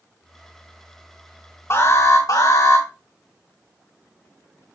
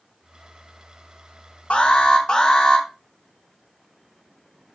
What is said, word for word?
(no speech)